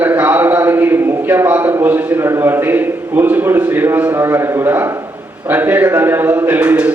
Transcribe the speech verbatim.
కారణానికి ముఖ్య పాత్ర పోషించినటువంటి కూచిపూడి శ్రీనివాసరావు గారికి కూడా ప్రత్యేక ధన్యవాదాలు తెలియజేస్తున్నాను.